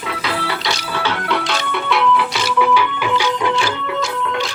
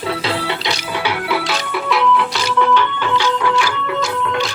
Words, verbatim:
(no speech)